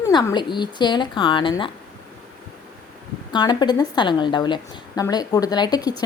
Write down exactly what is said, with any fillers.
നമ്മൾ ഈച്ചകളെ കാണുന്ന കാണപ്പെടുന്ന സ്ഥലങ്ങളുണ്ടാവില്ലേ, നമ്മൾ കൂടുതലായിട്ട് കിച്ചൺ